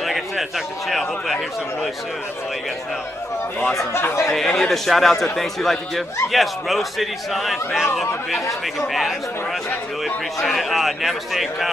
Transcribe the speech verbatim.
Like I said, talk to Chael. Hopefully I hear something really soon. That's all you guys know. Awesome. Hey, any of the shout-outs or thanks you'd like to give? Yes, Rose City Signs, man. Local business making banners for us. I really appreciate it. Uh, Namaste, Kyle.